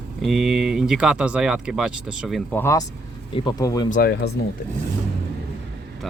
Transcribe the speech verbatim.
І індикатор зарядки, бачите, що він погас. І попробуємо зараз газнути. Так.